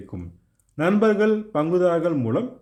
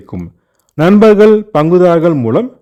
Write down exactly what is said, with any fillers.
நண்பர்கள் பங்குதாரர்கள் மூலம்